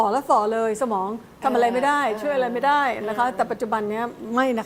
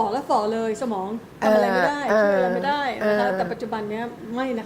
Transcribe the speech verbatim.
ก็ฝ่อเลยสมองทำอะไรไม่ได้ช่วยอะไรไม่ได้นะคะแต่ปัจจุบันนี้ไม่นะคะ